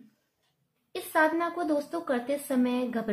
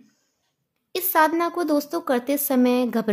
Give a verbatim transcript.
इस साधना को दोस्तों करते समय घबराहट